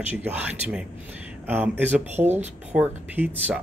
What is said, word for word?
actually got to me, um, is a pulled pork pizza.